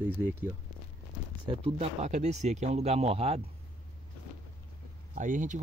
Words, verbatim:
Vocês verem aqui, ó. Isso é tudo da placa D C. Aqui é um lugar morrado. Aí a gente